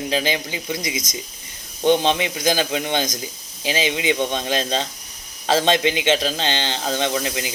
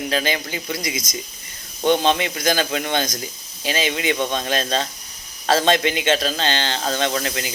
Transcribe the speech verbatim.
என் பிள்ளை புரிஞ்சுக்கிச்சு, ஓ மம்மி இப்படி தான் நான் பண்ணுவான்னு சொல்லி. ஏன்னா வீடியோ பார்ப்பாங்களா இருந்தால் அது மாதிரி பெண்ணி காட்டுறேன்னா அது மாதிரி உடனே பெண்ணி